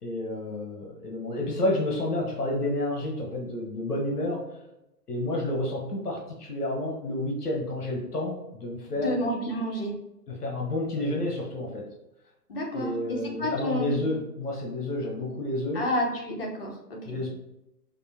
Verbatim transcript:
Et heu et de mon et puis c'est vrai que je me sens bien, tu parlais d'énergie, en fait, de de bonne humeur et moi je le ressens tout particulièrement le week-end quand j'ai le temps de me faire De mange bien manger. de faire un bon petit déjeuner surtout, en fait D'accord et et c'est quoi notamment ton des œufs. Moi, c'est des œufs, j'aime beaucoup les œufs. Ah, tu es d'accord, OK. Les œufs